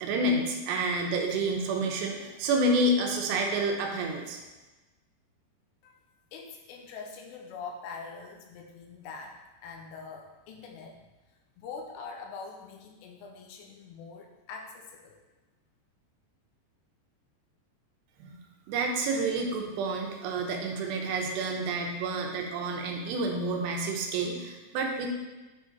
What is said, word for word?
renaissance and the reinformation, so many uh, societal upheavals. It's interesting to draw parallels between that and the internet. Both are about making information more accessible. That's a really good point. Uh, the internet has done that one that on an even more massive scale, but with